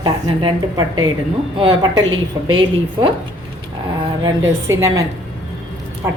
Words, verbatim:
ഞാൻ രണ്ട് പട്ട ഇടുന്നു, പട്ട ലീഫ്, ബേ ലീഫ്, രണ്ട് സിനമൻ പട്ട